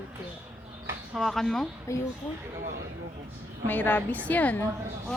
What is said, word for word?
Hawakan mo? Ayoko. May rabies yan.